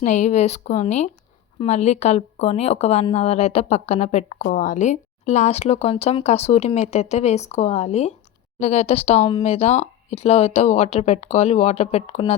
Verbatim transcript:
నెయ్యి వేసుకొని మళ్ళీ కలుపుకొని ఒక వన్ అవర్ అయితే పక్కన పెట్టుకోవాలి. లాస్ట్లో కొంచెం కసూరి మేతి అయితే వేసుకోవాలి. ఇలాగైతే స్టవ్ మీద ఇట్లా అయితే వాటర్ పెట్టుకోవాలి. వాటర్ పెట్టుకున్న